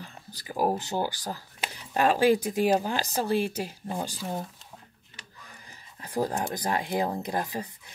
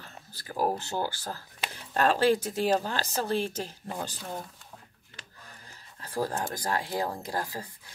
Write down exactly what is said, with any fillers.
It's got all sorts of... That lady there, that's a lady. No, it's not. I thought that was that Helen Griffith.